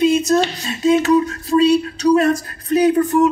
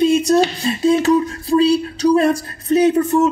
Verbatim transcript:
pizza, they include three two-ounce flavorful